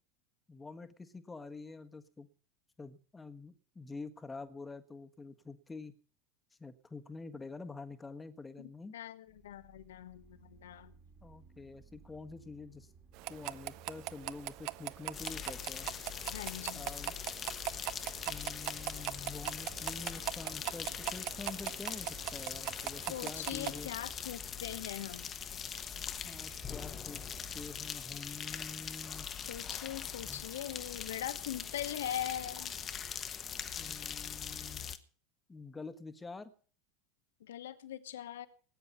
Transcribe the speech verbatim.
Vomit किसी को आ रही है, मतलब उसको सब अ, जीव खराब हो रहा है, तो वो फिर थूक के ही, शायद थूकना ही पड़ेगा ना, बाहर निकालना ही पड़ेगा, नहीं? ना ना ना ना ना। ओके, ऐसी कौन सी चीज है जिसको अनेकतर सब लोग उसे थूकने के लिए कहते हैं? हाँ। वॉमिट नहीं है इसका आंसर, तो फिर इसका आंसर क्या हो सकता है यार? तो वैसे क्या सोचिए चीज है? क्या थूकते हैं हम। आ, क्या थूकते हैं हम? सोचिए सोचिए, बड़ा सिंपल है। हम्म, गलत विचार। गलत विचार?